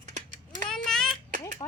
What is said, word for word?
Mama.